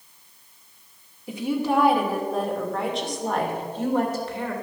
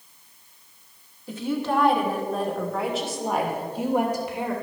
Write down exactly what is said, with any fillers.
If you died and had led a righteous life, you went to paradise.